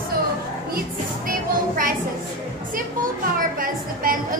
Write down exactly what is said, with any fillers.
also needs stable prices. Simple power bands depend on